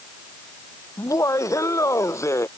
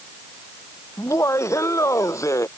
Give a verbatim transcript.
Why, hello there.